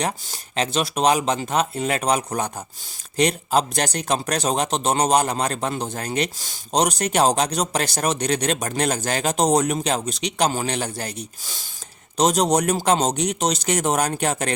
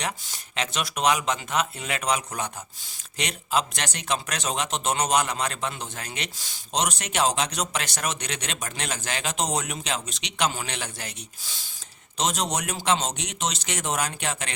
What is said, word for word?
गया, exhaust valve बंद था, इनलेट वाल्व खुला था। फिर अब जैसे ही कंप्रेस होगा तो दोनों वाल्व हमारे बंद हो जाएंगे और उससे क्या होगा कि जो प्रेशर है वो धीरे धीरे बढ़ने लग जाएगा, तो वॉल्यूम क्या होगी उसकी कम होने लग जाएगी। तो जो वॉल्यूम कम होगी तो इसके दौरान क्या करेगा